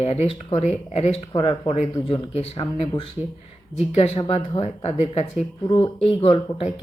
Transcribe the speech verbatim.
Arrest করে। Arrest করার পরে দুজনকে সামনে বসিয়ে জিজ্ঞাসাবাদ হয়। তাদের কাছে পুরো এই গল্পটাই